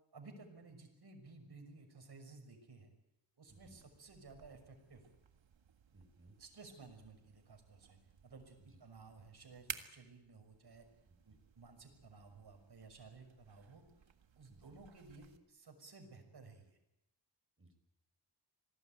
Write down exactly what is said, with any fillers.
अभी तक मैंने जितने भी ब्रीदिंग एक्सरसाइजेस देखे हैं उसमें सबसे ज़्यादा इफेक्टिव स्ट्रेस मैनेजमेंट के लिए खासतौर से, मतलब जितनी तनाव है शरीर शरीर में हो, चाहे मानसिक तनाव हो आपका या शारीरिक तनाव हो, उस दोनों के लिए सबसे बेहतर है ये।